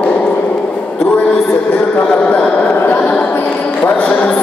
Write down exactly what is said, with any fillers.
Друге місце Дирка Артем. Перше місце